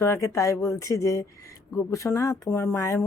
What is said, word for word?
তোমাকে তাই বলছি যে গোপু সোনা তোমার মায়ের